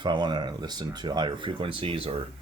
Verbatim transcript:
if I want to listen to higher frequencies or